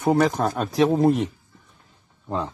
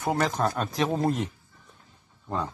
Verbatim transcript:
faut mettre un, un terreau mouillé. Voilà.